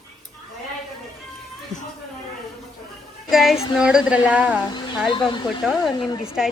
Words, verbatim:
guys ನೋಡಿದ್ರಲ್ಲ album photo, ನಿಮ್ಗೆ ಇಷ್ಟ ಆಯ್ತು